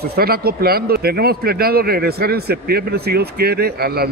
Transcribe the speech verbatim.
Se están acoplando. Tenemos planeado regresar en septiembre, si Dios quiere, a las